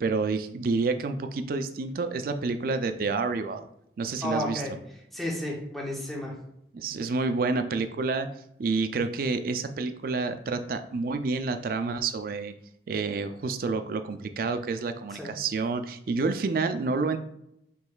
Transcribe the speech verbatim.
pero di- diría que un poquito distinto, es la película de The Arrival. No sé si la has Oh, ok. visto. Sí, sí, buenísima. Es, es muy buena película y creo que esa película trata muy bien la trama sobre eh, justo lo, lo complicado que es la Sí. comunicación. Y yo el final no lo